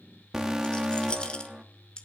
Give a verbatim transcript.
(no speech)